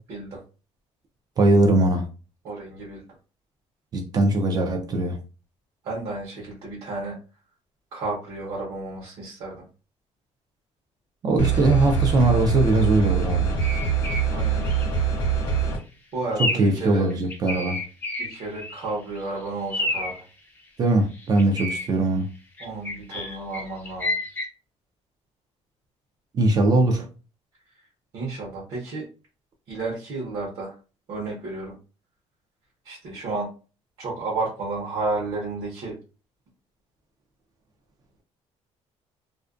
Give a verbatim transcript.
Bildim. Bayılırım ona. O rengi bildim. Cidden çok acayip duruyor. Ben de aynı şekilde bir tane kabrio arabam olmasını isterdim. O işte hafta sonu arabası biraz öyle olur abi. Aynen. Bu Çok hayatta bir keyifli kere olabilecek bir araba. bir kere kabrio araban olacak abi. Değil mi? Ben de çok istiyorum onu. Onun bir tadına varman lazım. İnşallah olur. İnşallah. Peki ileriki yıllarda örnek veriyorum. İşte şu an çok abartmadan hayallerindeki